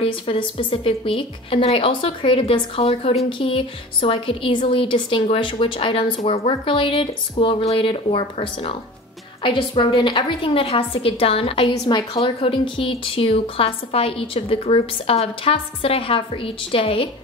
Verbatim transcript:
for this specific week. And then I also created this color coding key so I could easily distinguish which items were work related, school related, or personal. I just wrote in everything that has to get done. I used my color coding key to classify each of the groups of tasks that I have for each day.